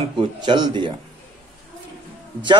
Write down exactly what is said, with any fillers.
को चल दिया। जब